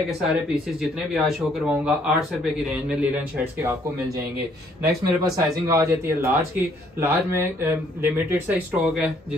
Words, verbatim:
के सारे पीसेस जितने भी आज शो करवाऊंगा आठ सौ रुपए की रेंज में लिनन शर्ट्स के आपको मिल जाएंगे। नेक्स्ट मेरे पास साइजिंग आ जाती है लार्ज की। लार्ज में लिमिटेड साइज स्टॉक है